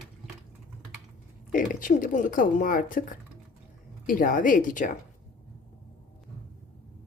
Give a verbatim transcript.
Evet, şimdi bunu kavurma artık ilave edeceğim.